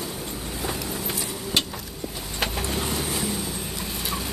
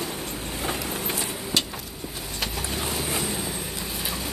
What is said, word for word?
(no speech)